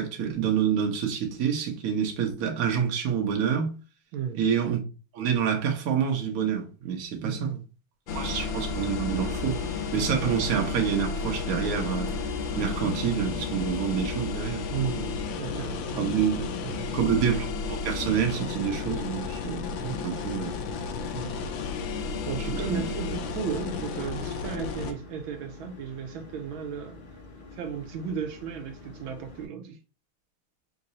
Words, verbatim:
actuelle dans no- notre société, c'est qu'il y a une espèce d'injonction au bonheur Hmm. et on, on est dans la performance du bonheur. Mais c'est pas ça. Hmm. Moi, je pense qu'on est dans, dans le faux. Mais ça, bon, c'est après, il y a une approche derrière euh, mercantile, parce qu'on nous vend des choses derrière. Hmm. D'accord. Comme, du- comme le développement personnel, ce type de choses. Moi, je suis un peu, En tout cas, merci beaucoup. Hein. C'était super intér- intéressant et je vais certainement là, faire mon petit bout de chemin avec ce que tu m'as apporté aujourd'hui.